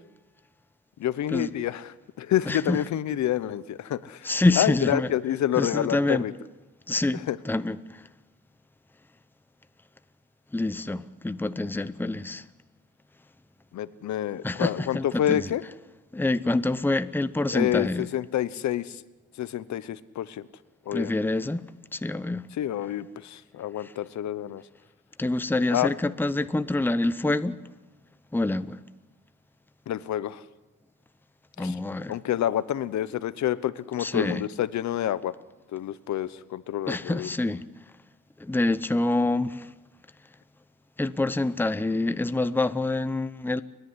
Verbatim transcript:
Yo fingiría, yo también fingiría demencia. Sí, Ay, sí, gracias, también. Y se lo regalo al perrito. Sí, también. Listo. ¿El potencial cuál es? Me, me, ¿Cuánto fue de qué? Eh, ¿Cuánto fue el porcentaje? Eh, sesenta y seis por ciento. ¿Prefiere esa? Sí, obvio. Sí, obvio, pues aguantarse las ganas. ¿Te gustaría ah. ser capaz de controlar el fuego o el agua? El fuego. Vamos a ver. Aunque el agua también debe ser re chévere porque como sí. todo el mundo está lleno de agua, entonces los puedes controlar. Sí. De hecho, el porcentaje es más bajo en el